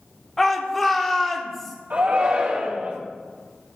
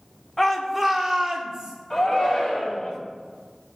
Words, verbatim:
Advance!